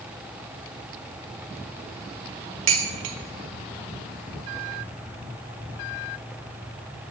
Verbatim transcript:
(no speech)